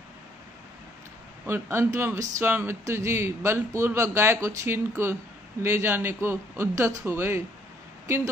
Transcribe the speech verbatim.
और अंत में विश्वामित्र जी बलपूर्वक गाय को छीन को ले जाने को उद्यत हो गए, किंतु